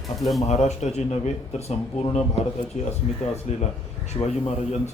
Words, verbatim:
आपल्या महाराष्ट्राची नव्हे तर संपूर्ण भारताची अस्मिता असलेला शिवाजी महाराजांचा